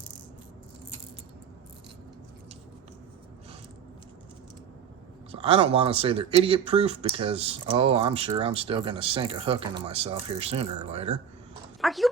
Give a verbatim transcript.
So I don't want to say they're idiot proof because, oh, I'm sure I'm still going to sink a hook into myself here sooner or later. Are you